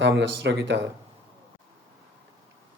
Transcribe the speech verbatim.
Dame la strochitata.